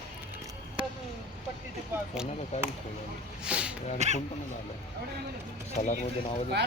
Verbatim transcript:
पट्टी ते पास कोणाला काही खोला यार फोन पण झाला सालार मध्ये नाव